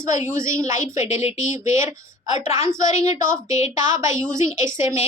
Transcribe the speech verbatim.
were using light fidelity, where uh, transferring it of data by using S M S